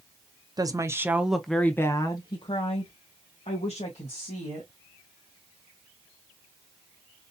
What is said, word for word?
"Does my shell look very bad?" he cried. "I wish I could see it."